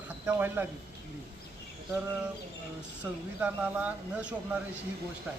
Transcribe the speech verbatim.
हत्या व्हायला लागली तर संविधानाला न शोभणारी अशी ही गोष्ट आहे.